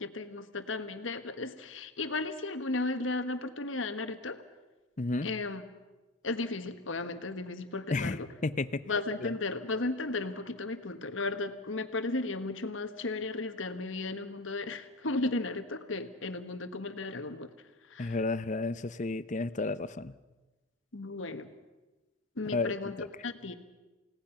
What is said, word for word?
que te gusta también. De, es, igual y si alguna vez le das la oportunidad a Naruto, Ujú. em, es difícil, obviamente es difícil porque es largo. Vas a Claro. entender, vas a entender un poquito mi punto. La verdad, me parecería mucho más chévere arriesgar mi vida en un mundo de, como el de Naruto que en un mundo como el de Dragon Ball. Es verdad, es verdad, eso sí, tienes toda la razón. Bueno, A mi ver, te pregunta toca. para ti.